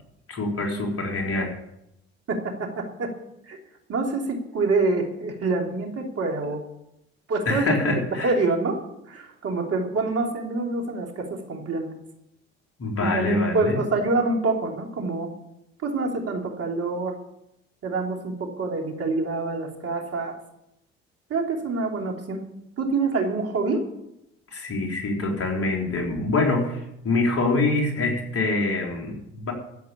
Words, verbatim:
Súper, súper genial. No sé si cuide el ambiente, pero pues todo es necesario, ¿no? Como te, bueno, no sé, a mí no me gustan las casas con plantas. Vale, Y pues vale. nos ayudan un poco, ¿no? Como pues no hace tanto calor, le damos un poco de vitalidad a las casas. Creo que es una buena opción. ¿Tú tienes algún hobby? Sí, sí, totalmente. Bueno, mis hobbies, este, va-